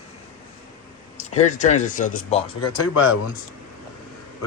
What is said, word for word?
here's the transition of this box. We got two bad ones.